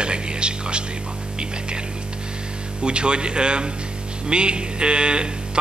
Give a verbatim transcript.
Seregélyesi kastélyba mibe került. Úgyhogy mi